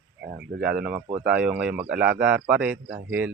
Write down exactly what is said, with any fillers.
Ayan, obligado naman po tayo ngayon mag-alaga pa rin dahil